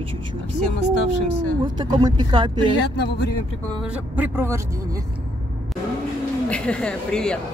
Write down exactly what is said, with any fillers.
Чуть-чуть. А всем оставшимся вот в таком пикапе приятного времяпрепровождения. Привет!